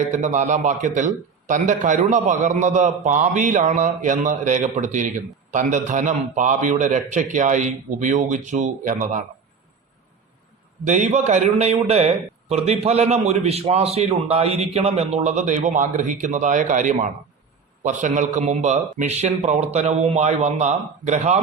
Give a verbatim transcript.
ത്തിന്റെ നാലാം വാക്യത്തിൽ തന്റെ കരുണ പകർന്നത് പാപിയിലാണ് എന്ന് രേഖപ്പെടുത്തിയിരിക്കുന്നു. തന്റെ ധനം പാപിയുടെ രക്ഷയ്ക്കായി ഉപയോഗിച്ചു എന്നതാണ്. ദൈവകരുണയുടെ പ്രതിഫലനം ഒരു വിശ്വാസിയിൽ ഉണ്ടായിരിക്കണം എന്നുള്ളത് ദൈവം ആഗ്രഹിക്കുന്നതായ കാര്യമാണ്. വർഷങ്ങൾക്ക് മുമ്പ് മിഷൻ പ്രവർത്തനവുമായി വന്ന ഗ്രഹാം